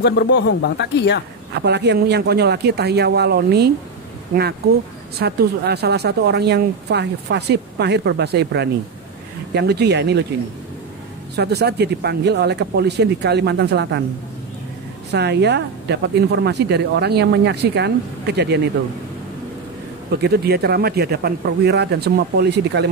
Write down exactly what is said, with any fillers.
Bukan berbohong Bang, tak kia. Apalagi yang yang konyol lagi, Tahiyah Waloni ngaku satu uh, salah satu orang yang fasih mahir berbahasa Ibrani. Yang lucu ya, ini lucu ini. Suatu saat dia dipanggil oleh kepolisian di Kalimantan Selatan. Saya dapat informasi dari orang yang menyaksikan kejadian itu. Begitu dia ceramah di hadapan perwira dan semua polisi di Kalimantan